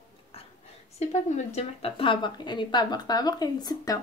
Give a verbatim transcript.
سي با كما الجمع تاع طابق، يعني طابق طابق يعني ستة.